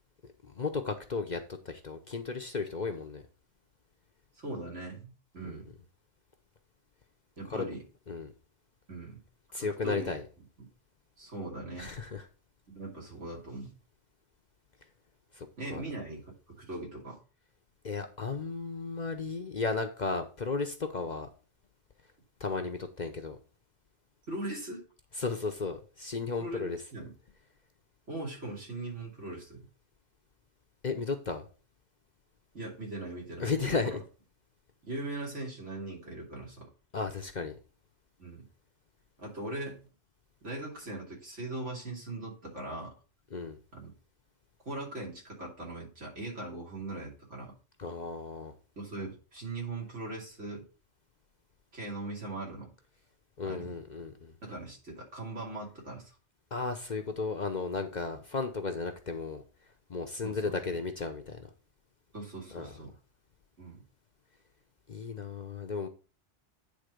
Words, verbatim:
元格闘技やっとった人、筋トレしてる人多いもんね。そうだね。うん。やっぱり、うん。うん。強くなりたい。そうだね。やっぱそこだと思う。そっか。え、見ない格闘技とか。いや、あんまり、いや、なんか、プロレスとかはたまに見とったんやけど、プロレス。そうそうそう、新日本プロレス。おお、しかも新日本プロレス。え、見とった？いや、見てない見てない。見てない。有名な選手何人かいるからさ。ああ、確かに。うん。あと俺、大学生の時水道橋に住んどったから、うん。あの後楽園近かったのめっちゃ、家からごふんぐらいだったから、ああ。そういう新日本プロレス系のお店もあるの。うんうんうんうん。だから知ってた。看板もあったからさ。ああ、そういうこと。あの、なんか、ファンとかじゃなくても、もう住んでるだけで見ちゃうみたいな。そうそうそうそう。うん。いいなぁ。でも、